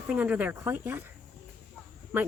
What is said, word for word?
Nothing under there quite yet.